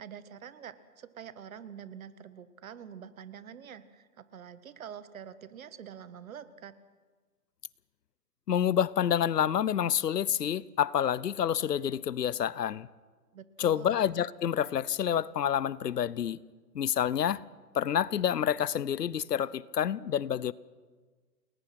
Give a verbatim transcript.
Ada cara nggak supaya orang benar-benar terbuka mengubah pandangannya? Apalagi kalau stereotipnya sudah lama melekat. Mengubah pandangan lama memang sulit sih, apalagi kalau sudah jadi kebiasaan. Coba Betul. ajak tim refleksi lewat pengalaman pribadi. Misalnya, pernah tidak mereka sendiri distereotipkan dan bagaimana